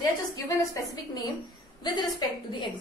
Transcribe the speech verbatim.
They are just given a specific name with respect to the exam.